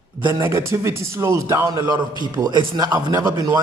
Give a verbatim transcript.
The negativity slows down a lot of people. It's not, I've never been one